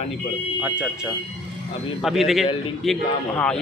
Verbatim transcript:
पानी पर। अच्छा अच्छा, अभी अभी देखिए ये हाँ